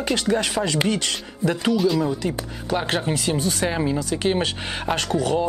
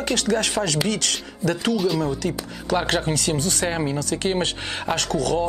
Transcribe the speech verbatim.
que este gajo faz beats da Tuga, meu, tipo, claro que já conhecíamos o Sam e não sei o quê, mas acho que o Ross